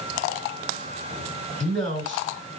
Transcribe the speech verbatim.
Denounce